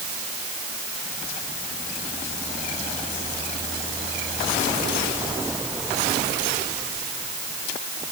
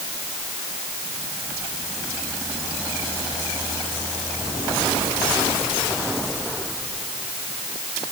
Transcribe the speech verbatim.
(no speech)